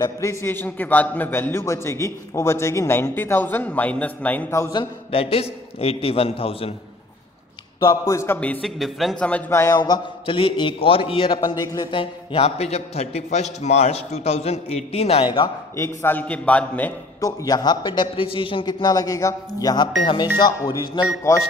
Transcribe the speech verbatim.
Depreciation के बाद में वैल्यू बचेगी वो बचेगी ninety thousand minus nine thousand that is eighty one thousand. तो आपको इसका बेसिक डिफरेंस समझ में आया होगा। चलिए एक और ईयर अपन देख लेते हैं। यहाँ पे जब thirty first March two thousand eighteen आएगा एक साल के बाद में, तो यहाँ पे डेप्रिसिएशन कितना लगेगा, यहाँ पे हमेशा ओरिजिनल कॉस्ट